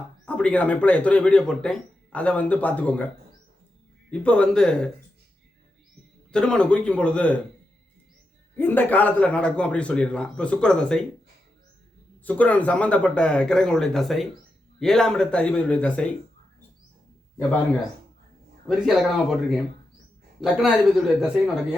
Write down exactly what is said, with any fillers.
அப்படிங்கிற அமைப்பில் எத்தனையோ வீடியோ போட்டேன், அதை வந்து பார்த்துக்கோங்க. இப்போ வந்து திருமணம் குறிக்கும் பொழுது எந்த காலத்தில் நடக்கும் அப்படின்னு சொல்லிடலாம். இப்போ சுக்கிர தசை, சுக்கிரன் சம்பந்தப்பட்ட கிரகங்களுடைய தசை, ஏழாம் இடத்து அதிபதியுடைய தசை. இங்கே பாருங்கள், வரிசை லக்னமாக போட்டிருக்கேன். லக்னாதிபதியுடைய தசைன்னு நடக்கும்.